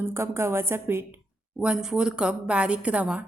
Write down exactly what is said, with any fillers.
दोन कप गव्हाचं पीठ, वन फोर कप बारीक रवा,